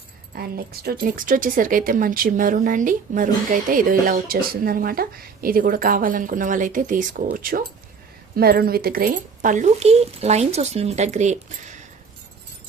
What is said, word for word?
And next next వచ్చేసరికి అయితే మంచి మెరూన్ అండి. మెరూన్కి అయితే ఇది ఇలా వచ్చేస్తుంది అనమాట. ఇది కూడా కావాలనుకున్న వాళ్ళైతే తీసుకోవచ్చు. మెరూన్ విత్ గ్రే, పళ్ళుకి లైన్స్ వస్తుందన్నమాట గ్రే.